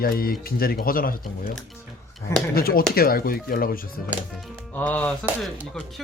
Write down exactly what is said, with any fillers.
이 아이 빈자리가 허전하셨던 거예요? 아, 근데 좀 어떻게 알고 연락을 주셨어요 저희한테? 아 사실 이걸 키우